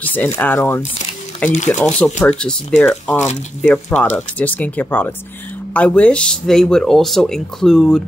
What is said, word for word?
just in add-ons. And you can also purchase their um their products, their skincare products. I wish they would also include